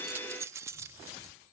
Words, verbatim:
(no speech)